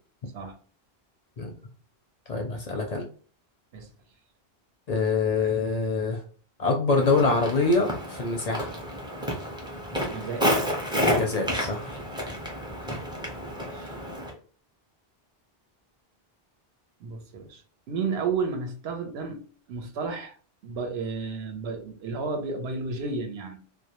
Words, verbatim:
صح. مم. طيب هسألك أنا. اسأل. آه، أكبر دولة عربية في المساحة. الجزائر. الجزائر صح. بص يا باشا، مين أول من استخدم مصطلح ب... آه، ب... اللي هو بي- بيولوجيا يعني